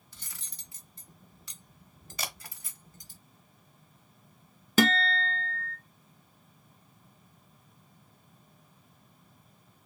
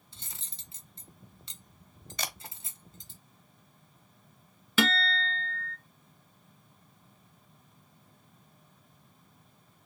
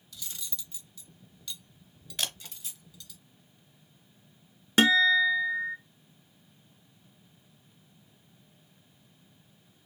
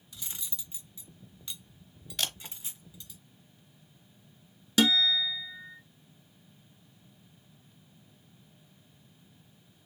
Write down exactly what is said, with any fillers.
(no speech)